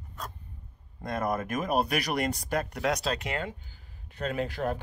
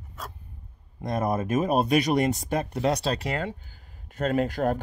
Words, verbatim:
That ought to do it. I'll visually inspect the best I can to try to make sure I've got